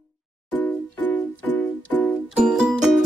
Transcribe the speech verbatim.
(no speech)